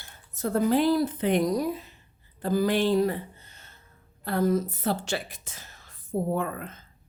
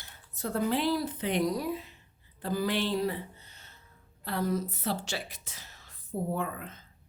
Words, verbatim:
So the main thing, the main um, subject for